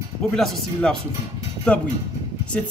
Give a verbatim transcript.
population civile a souffert. Tant pis.